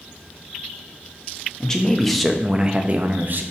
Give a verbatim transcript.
And you may be certain when I have the honor of